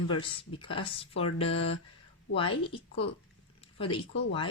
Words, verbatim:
inverse, because for the y equal for the equal y,